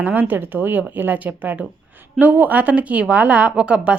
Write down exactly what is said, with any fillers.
ధనవంతుడితో ఇలా చెప్పాడు, నువ్వు అతనికి ఇవాళ ఒక బస్తా